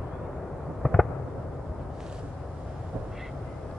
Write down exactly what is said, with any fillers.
(no speech)